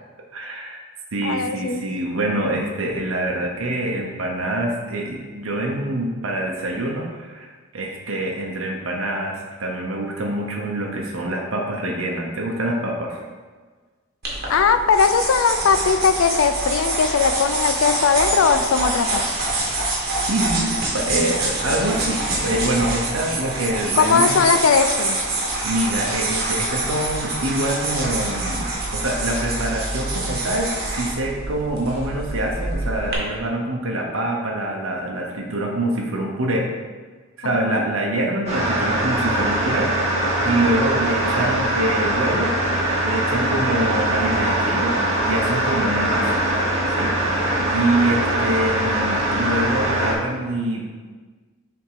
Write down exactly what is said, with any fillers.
Sí, Ah, sí, sí. sí. Bueno, este, la verdad que empanadas, eh, yo en, para desayuno, este, entre empanadas, también me gusta mucho lo que son las papas rellenas. ¿Te gustan las papas? Ah, pero esas son las papitas que se fríen, que se le ponen el queso adentro o son otras papas. Sí, pa- eh, algo así. Eh, bueno, estas lo que ¿Cómo son las venden. que decís? Mira, este, estas son igual como, o sea, la preparación como tal, sí sé cómo más o menos se hace, o sea, ellos agarran como que la papa, la, la, la trituran como si fuera un puré, ¿sabes? La, Ajá. la hierven y la trituran como si fuera un puré, y luego le echan eh, huevo, le echan como harina de trigo y hacen como una masa, ¿sí? Y este, luego agarran